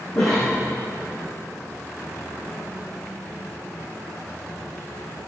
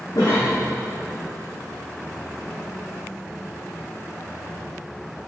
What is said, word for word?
(no speech)